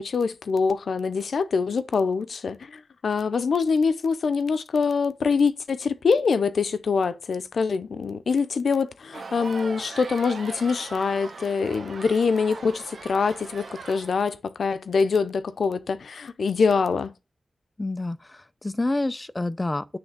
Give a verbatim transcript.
училась плохо, на десятой уже получше. А, возможно, имеет смысл немножко проявить э, терпение в этой ситуации, скажи, м, или тебе вот ам, что-то, может быть, мешает, э, время не хочется тратить, вот как-то ждать, пока это дойдет до какого-то идеала. Да, ты знаешь, э, да,